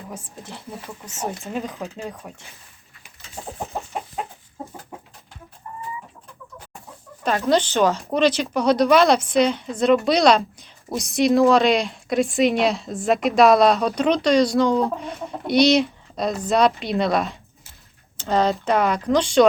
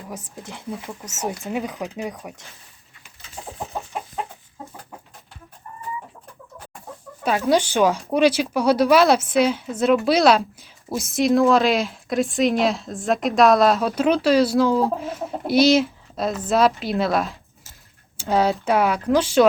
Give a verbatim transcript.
Господи, не фокусується. Не виходь, не виходь. Так, ну що, курочок погодувала, все зробила. Усі нори крисині закидала отрутою знову і запінила. Так, ну що,